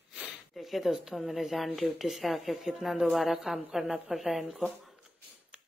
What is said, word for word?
देखिए दोस्तों, मेरे जान ड्यूटी से आके कितना दोबारा काम करना पड़ रहा है इनको।